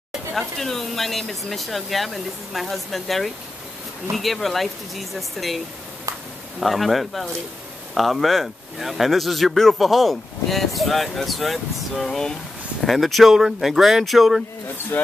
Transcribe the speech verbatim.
Good afternoon, my name is Michelle Gabb and this is my husband Derek. And we gave our life to Jesus today. And we're Amen. Happy about it. Amen. Yeah. And this is your beautiful home. Yes. That's right, that's right. It's our home. And the children and grandchildren. Yes. That's right.